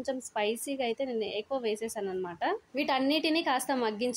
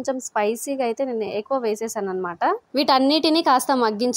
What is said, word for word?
కొంచెం స్పైసీగా అయితే నేను ఎక్కువ వేసేసాను అనమాట. వీటన్నిటిని కాస్త మగ్గించి